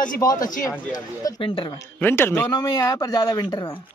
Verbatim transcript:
बहुत अच्छी है। विंटर में विंटर में दोनों में ही आया पर ज्यादा विंटर में।